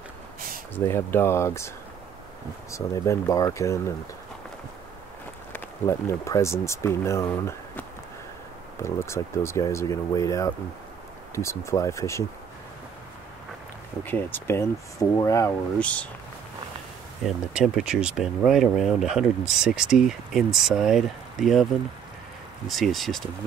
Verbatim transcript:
because they have dogs. So they've been barking and letting their presence be known. But it looks like those guys are going to wade out and do some fly fishing. Okay, it's been four hours and the temperature's been right around one hundred sixty inside the oven. You can see it's just a